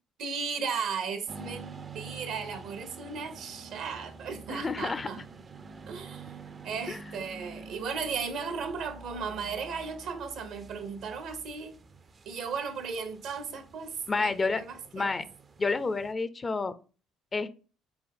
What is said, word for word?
Mentira, es mentira, el amor es una chat. Este, y bueno, de ahí me agarraron por, por mamadera de gallo, chamo, o sea, me preguntaron así, y yo, bueno, pero y entonces, pues, Mae, yo, ¿qué le, más mae, quieres? yo les hubiera dicho, es